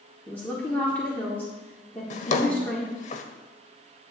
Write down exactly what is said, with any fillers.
He was looking off to the hills, yet his inner strength